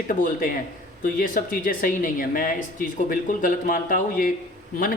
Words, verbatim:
बोलते हैं, तो ये सब चीज़ें सही नहीं है। मैं इस चीज़ को बिल्कुल गलत मानता हूँ। ये मन